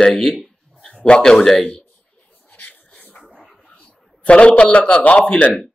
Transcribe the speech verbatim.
जाएगी, वाक़ हो जाएगी। फलौ तल्लक़ा गाफिलन,